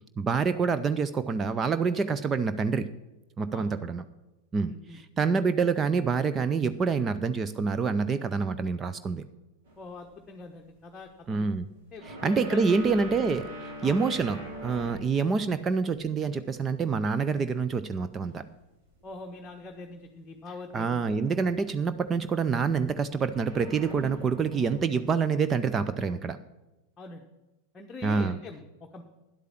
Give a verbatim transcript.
భార్య కూడా అర్థం చేసుకోకుండా వాళ్ళ గురించే కష్టపడిన తండ్రి మొత్తం అంతా కూడాను. హ్మ్. కన్న బిడ్డలు కానీ, భార్య కానీ ఎప్పుడు ఆయన్ని అర్థం చేసుకున్నారు అన్నదే కథ అనమాట నేను రాసుకుంది. ఓహ్! అద్భుతంగా ఉందండి. కథ కథ హ్మ్. అంటే అంటే ఇక్కడ ఏంటి అనంటే ఎమోషను. ఆహ్, ఈ ఎమోషన్ ఎక్కడి నుంచొచ్చింది అని చెప్పేసనంటే మా నాన్నగారి దగ్గర నుంచి వచ్చింది మొత్తం అంతా. ఓహో! మీ నాన్నగారి దగ్గర నుంచి వచ్చింది. ఈ ఆ! భావోద్వేగం. ఎందుకనంటే చిన్నప్పటి నుంచి కూడా నాన్న ఎంత కష్టపడుతున్నాడు ప్రతీది కూడాను కొడుకులకి ఎంత ఇవ్వాలనేదే తండ్రి తాపత్రయం ఇక్కడ. అవునండి. తండ్రి ఆ! అంటే ఒక